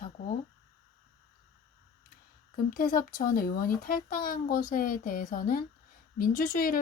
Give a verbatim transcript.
못하고, 금태섭 전 의원이 탈당한 것에 대해서는 민주주의를